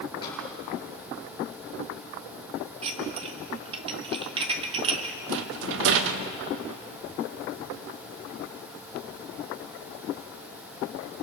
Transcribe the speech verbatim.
(no speech)